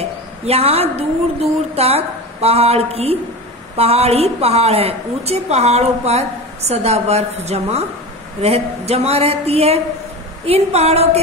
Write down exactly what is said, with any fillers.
यहाँ दूर दूर तक पहाड़ की पहाड़ ही पहाड़ है। ऊंचे पहाड़ों पर सदा बर्फ जमा रह जमा रहती है। इन पहाड़ों के